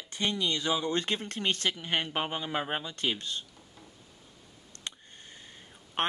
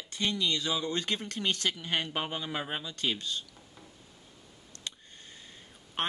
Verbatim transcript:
ten years old. It was given to me second hand by one of my relatives.